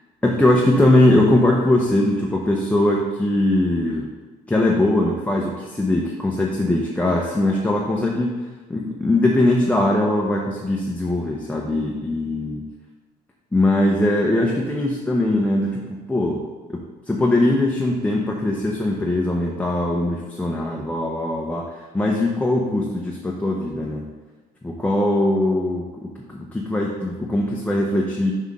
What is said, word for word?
É porque eu acho que também, eu concordo com você, do tipo, a pessoa que, que ela é boa no que faz, o que se de, que consegue se dedicar, assim, eu acho que ela consegue, independente da área, ela vai conseguir se desenvolver, sabe? E, mas é, eu acho que tem isso também, né? Do tipo, pô, eu- você poderia investir um tempo para crescer a sua empresa, aumentar o número de funcionários, blá, blá, blá, blá, blá, mas e qual o custo disso para a tua vida, né? Tipo, qual, o que, o que que vai, como que isso vai refletir